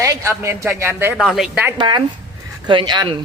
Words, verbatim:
เอ็กอดเมียนชัยยันเด้ดอกเล็กได้บ้านเคยอัน